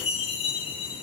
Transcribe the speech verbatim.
(no speech)